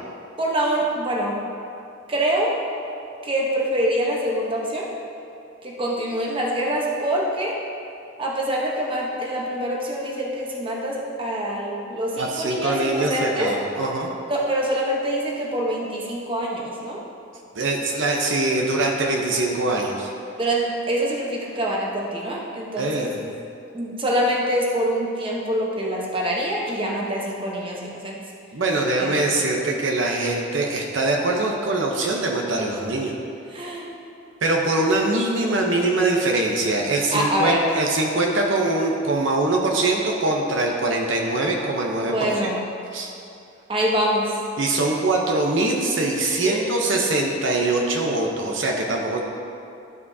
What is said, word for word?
Por la, bueno, creo que preferiría la segunda opción, que continúen las guerras, porque a pesar de que en la primera opción dice que si matas a los cinco, a cinco niños, niños uh-huh. no, pero solamente dice que por veinticinco años, ¿no? Es la, sí, durante veinticinco años. Pero eso significa que van a continuar, entonces eh. solamente es por un tiempo lo que las pararía y ya maté a cinco niños inocentes. Bueno, déjame decirte que la gente está de acuerdo con la opción de matar a los niños, pero por una mínima, mínima diferencia, el cincuenta coma uno por ciento contra el cuarenta y nueve coma nueve por ciento. Bueno, ahí vamos. Y son cuatro mil seiscientos sesenta y ocho votos, o sea que tampoco...